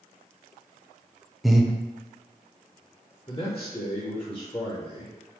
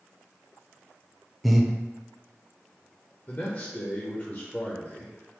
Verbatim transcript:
The next day, which was Friday,